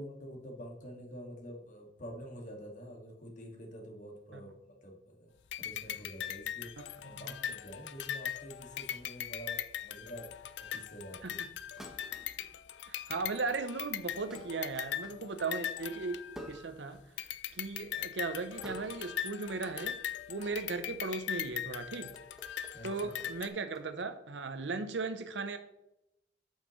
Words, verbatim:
तो वो तो बंक करने का मतलब प्रॉब्लम हो जाता था, अगर कोई देख लेता तो बहुत मतलब परेशान हो जाता, इसलिए बंक करता है। लेकिन आपके किसी सुनने में बड़ा मजेदार किस्से याद। हाँ मतलब अरे हम लोग बहुत किया है यार। मैं तुमको बताऊँ एक एक किस्सा था कि क्या होता कि क्या था कि स्कूल जो मेरा है वो मेरे घर के पड़ोस में ही है थोड़ा, ठीक। तो मैं क्या करता था, हाँ लंच वंच खाने